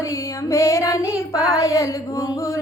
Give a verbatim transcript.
अंबेरानी पायल घुंघरू